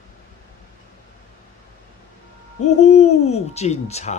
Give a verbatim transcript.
呜呼，进场。